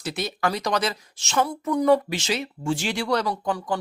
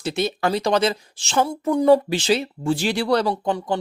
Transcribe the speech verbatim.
ক্লাসটিতে আমি তোমাদের সম্পূর্ণ বিষয় বুঝিয়ে দেব এবং কোন কোন